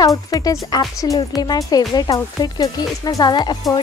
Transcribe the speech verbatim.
outfit is absolutely my favourite outfit क्योंकि इसमें ज़्यादा एफर्ट